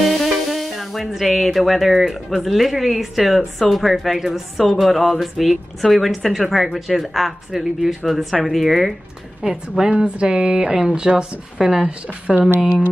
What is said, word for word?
And on Wednesday, the weather was literally still so perfect. It was so good all this week. So we went to Central Park, which is absolutely beautiful this time of the year. It's Wednesday. I'm just finished filming